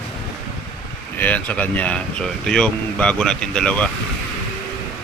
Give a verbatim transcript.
Ayan sa kanya. So ito yung bago natin dalawa.